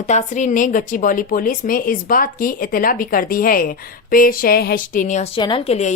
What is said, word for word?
मुतासरीन ने गच्चीबौली पुलिस में इस बात की इत्तला भी कर दी है। पेश है एच टी न्यूज़ चैनल के लिए